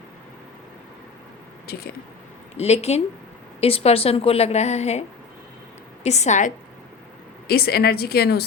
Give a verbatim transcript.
ठीक है, लेकिन इस पर्सन को लग रहा है कि शायद इस एनर्जी के अनुसार